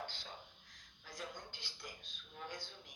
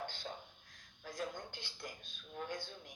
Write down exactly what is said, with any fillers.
só, mas é muito extenso, vou resumir.